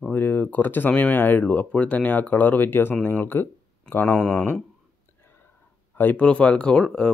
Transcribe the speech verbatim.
ഒരു കുറച്ച് സമയമേ ആയുള്ളൂ. അപ്പോൾ തന്നെ ആ കളർ വ്യത്യാസം നിങ്ങൾക്ക് കാണാവുന്നതാണ്. High proof alcohol